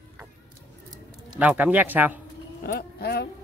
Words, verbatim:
Đâu cảm giác sao? Đó, thấy không?